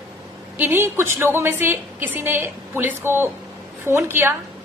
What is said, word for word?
इन्हीं कुछ लोगों में से किसी ने पुलिस को फोन किया